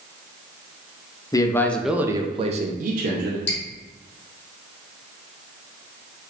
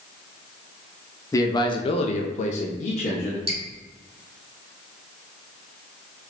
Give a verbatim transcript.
The advisability of placing each engine